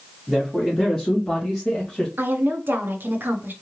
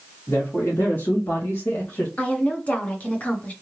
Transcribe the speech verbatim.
Therefore, if there are soon parties, they exist. I have no doubt I can accomplish.